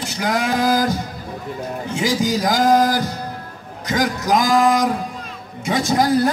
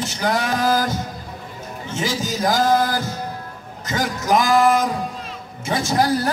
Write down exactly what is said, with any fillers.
Üçler, yediler, kırklar, göçenler.